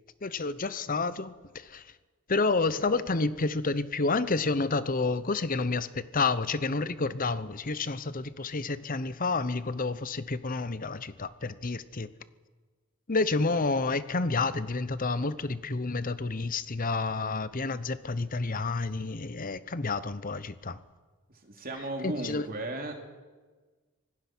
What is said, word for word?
Io c'ero già stato, però stavolta mi è piaciuta di più, anche se ho notato cose che non mi aspettavo, cioè che non ricordavo così. Io ci sono stato tipo sei sette anni fa, mi ricordavo fosse più economica la città, per dirti. Invece mo è cambiata, è diventata molto di più metaturistica, piena zeppa di italiani, è cambiata un po' la città. Siamo Quindi dici dove... ovunque, eh.